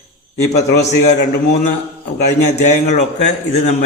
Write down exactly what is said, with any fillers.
ഈ പത്രോസിക രണ്ട് മൂന്ന് കഴിഞ്ഞ അധ്യായങ്ങളിലൊക്കെ ഇത് നമ്മെ